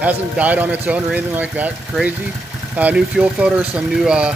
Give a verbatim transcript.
Hasn't died on its own or anything like that crazy. Uh, new fuel filter, some new uh,